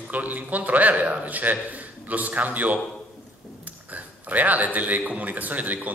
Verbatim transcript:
l'incontro è reale, c'è lo scambio reale delle comunicazioni, delle